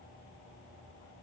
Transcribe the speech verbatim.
(no speech)